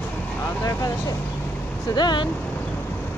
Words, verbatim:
out there for the ship. So then